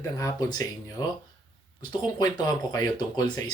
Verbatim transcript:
Magandang hapon sa inyo. Gusto kong kwentuhan ko kayo tungkol sa